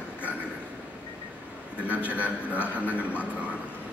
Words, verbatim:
ഗാനങ്ങൾ. ഇതെല്ലാം ചില ഉദാഹരണങ്ങൾ മാത്രമാണ്.